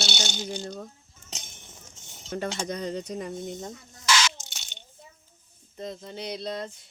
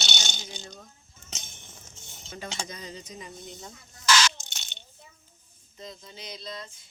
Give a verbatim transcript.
বেসনটা ভেজে নেব। বেসনটা ভাজা হয়ে গেছে, নামিয়ে নিলাম। তো এখানে এলাচ